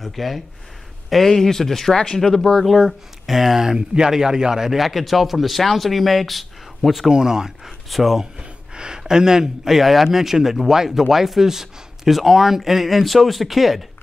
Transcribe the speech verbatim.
okay? A, he's a distraction to the burglar, and yada, yada, yada. And I can tell from the sounds that he makes what's going on. So, and then yeah, I mentioned that wife, the wife is, is armed, and, and so is the kid.